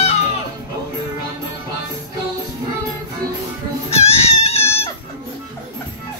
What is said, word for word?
Motor on the bus goes vroom, vroom, vroom.